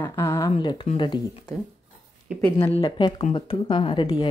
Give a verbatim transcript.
Omelette ready ಇತ್ತು. ಇಪ್ಪ ಇದು നല്ല ಪೇರ್ಕೊಂಬತ್ತು ರೆಡಿ